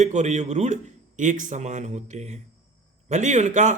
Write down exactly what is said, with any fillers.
और युगरूढ़ एक समान होते हैं। भले ही उनका